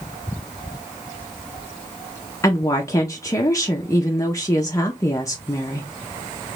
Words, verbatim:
And why can't you cherish her, even though she is happy? Asked Mary.